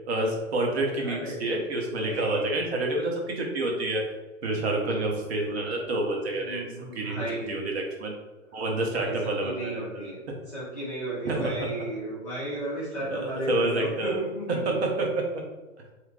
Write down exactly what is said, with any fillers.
Portrait की memes की है कि उसमें लिखा हुआ था कि सैटरडे को तो सबकी छुट्टी होती है। फिर शाहरुख खान का फेस बना था तो वो बोलते कहते हैं सबकी नहीं छुट्टी होती लक्ष्मण। वो बंदा भाई स्टार्टअप वाला सबकी नहीं बंदा होती है, सबकी नहीं होती है भाई, भाई मैं भी स्टार्टअप वाला ही समझ बंदा सकता हूँ। हूँ।